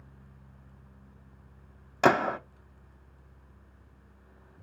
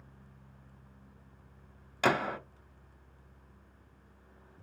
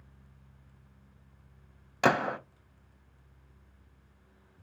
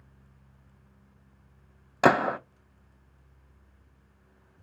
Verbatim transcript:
(no speech)